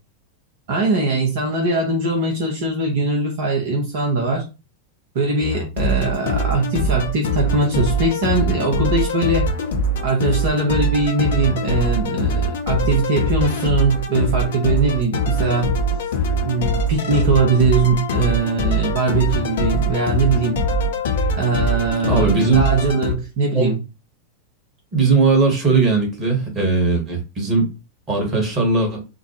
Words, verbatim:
Aynen, yani insanlara yardımcı olmaya çalışıyoruz ve gönüllü faaliyetlerimiz falan da var. Böyle bir e, aktif aktif takıma çalışıyoruz. Peki sen e, okulda hiç böyle arkadaşlarla böyle bir ne bileyim e, e, aktivite yapıyor musun? Böyle farklı böyle ne bileyim mesela hmm, piknik olabilir, e, barbekü gibi veya ne bileyim e, Abi bizim dağcılık ne o bileyim. bizim olaylar şöyle genellikle. Eee, bizim arkadaşlarla